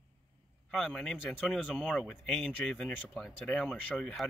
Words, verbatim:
Hi, my name is Antonio Zamora with A and J Vineyard Supply. Today I'm going to show you how to